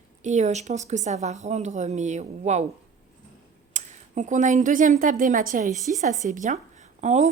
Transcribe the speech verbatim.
Et euh, je pense que ça va rendre, mais waouh! Donc on a une deuxième table des matières ici, ça c'est bien. En haut,